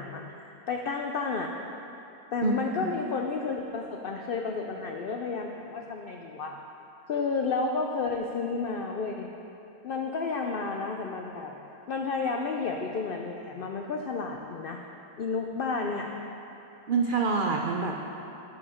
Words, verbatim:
ไปตั้งตั้งอะแต่อืมันก็มีมคนที่เคยประสบปัญเคยประสบปัญหานี้ก็พยายามถามว่าทำไงดีวะคือแล้วก็เคยซื้อมาเว้ยมันก็ยังมานะแต่มันแบบมันพยายามไม่เหยียบจริงๆแหละมีแถมมามันก็ฉลาดอยู่นะอีนกบ้านเนี่ยมันฉลาดมันแบบ